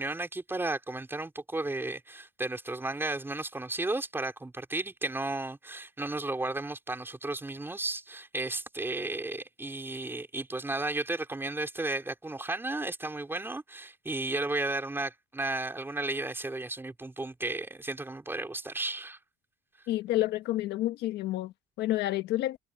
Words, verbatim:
reunión aquí para comentar un poco de, de nuestros mangas menos conocidos, para compartir y que no, no nos lo guardemos para nosotros mismos. Este, y, y pues nada, yo te recomiendo este de, de Aku no Hana, está muy bueno. Y yo le voy a dar una, una alguna leída de ese Yasumi Pum Pum que siento que me podría gustar. Y te lo recomiendo muchísimo. Bueno, daré tu lectura